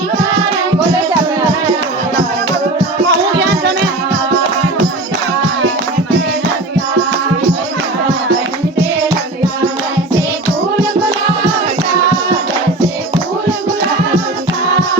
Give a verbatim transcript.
जैसे फूल गुलाब का